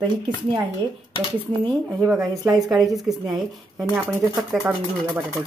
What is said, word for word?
तर ही किसणी आहे, या किसणीने हे बघा, हे स्लाइस काढायचीच किसणी आहे. याने आपण इथे चकत्या काढून घेऊया बटाट्याची.